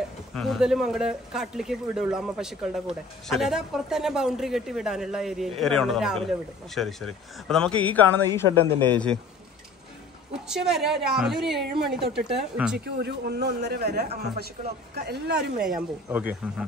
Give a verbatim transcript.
കൂടുതലും അങ്ങോട്ട് കാട്ടിലേക്ക് വിടുള്ളൂ അമ്മ പശുക്കളുടെ കൂടെ. അല്ലാതെ അപ്പുറത്ത് തന്നെ ബൗണ്ടറി കെട്ടി വിടാനുള്ള ഏരിയ രാവിലെ വിടും. ശരി ശരി. അപ്പൊ നമുക്ക് ഈ കാണുന്ന ഈ ഷെഡ് എന്തിന്റെ ചേച്ചി? ഉച്ച വരെ രാവിലെ ഒരു ഏഴ് മണി തൊട്ടിട്ട് ഉച്ചയ്ക്ക് ഒരു ഒന്ന് ഒന്നര വരെ അമ്മ പശുക്കളൊക്കെ എല്ലാരും മേയാൻ പോകും.